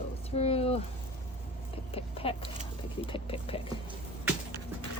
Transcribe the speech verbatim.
Go through, pick, pick, pick, pickety, pick, pick, pick.